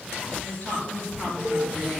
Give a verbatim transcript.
It's not, it's not